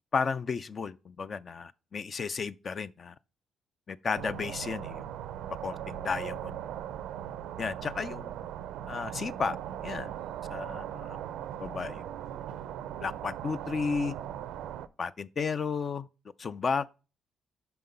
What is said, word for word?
Parang baseball kumbaga na may ise-save ka rin na may kada base yan, eh, yung pakorteng diamond. Yan, tsaka yung, ah, sipa, yan sa babae. Block one two three, patintero, luksong buck.